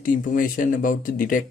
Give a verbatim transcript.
information about the detector.